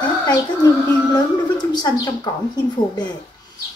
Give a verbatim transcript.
Ngón tay có ngân ngang lớn đối với chúng sanh trong cõi chim Phù Đề.